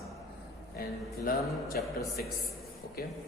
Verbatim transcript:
and learn chapter six. Okay.